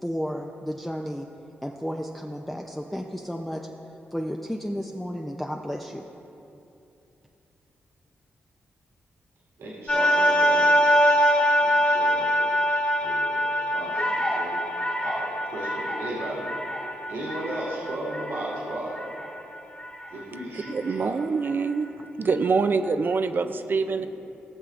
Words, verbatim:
for the journey and for his coming back. So thank you so much for your teaching this morning, and God bless you. Thank you so much. Anyone else from the Mod Squad? Good morning. Good morning. Good morning, Brother Stephen.